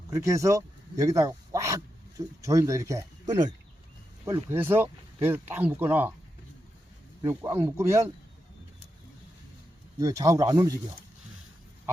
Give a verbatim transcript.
그렇게 해서 여기다가 꽉 조인다. 이렇게 끈을 끈을 해서 여기다 딱 묶어놔. 그럼 꽉 묶으면 이거 좌우로 안 움직여.